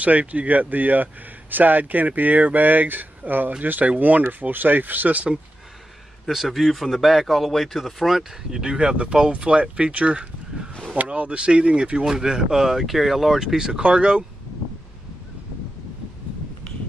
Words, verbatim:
Safety, you got the uh, side canopy airbags, uh, just a wonderful safe system. This is a view from the back all the way to the front. You do have the fold flat feature on all the seating if you wanted to uh, carry a large piece of cargo.